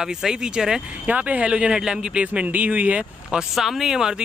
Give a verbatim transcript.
काफी सही फीचर है। यहाँ पे हेलोजन हेडलैम्प की प्लेसमेंट दी हुई है और सामने ये मारुति